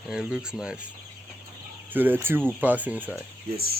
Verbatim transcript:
And it looks nice. So the tube will pass inside. Yes.